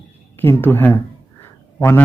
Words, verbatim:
কিন্তু হ্যাঁ,